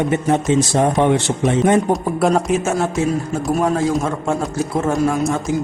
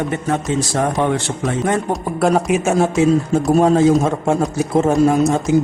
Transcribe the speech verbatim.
Kabit natin sa power supply. Ngayon po, pag nakita natin na gumana yung harapan at likuran ng ating